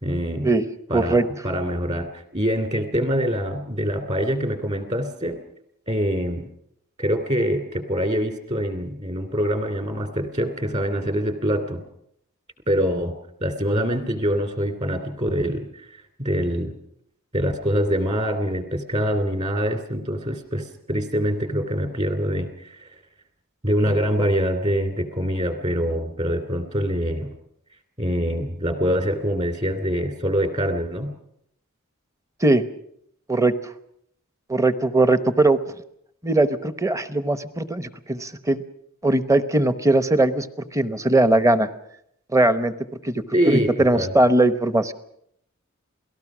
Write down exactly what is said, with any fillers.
eh, Sí, para, correcto. para mejorar. Y en que el tema de la, de la paella que me comentaste, eh, creo que, que por ahí he visto en, en un programa que se llama MasterChef que saben hacer ese plato, pero lastimosamente yo no soy fanático del, del, de las cosas de mar, ni del pescado, ni nada de eso, entonces pues tristemente creo que me pierdo de, de una gran variedad de, de comida, pero, pero de pronto le, eh, la puedo hacer como me decías, de solo de carnes, ¿no? Sí, correcto, correcto, correcto. Pero mira, yo creo que ay, lo más importante, yo creo que es, es que ahorita el que no quiere hacer algo es porque no se le da la gana, realmente, porque yo creo que ahorita Sí, tenemos total. tal la información.